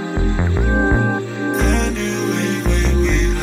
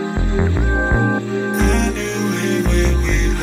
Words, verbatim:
(no speech)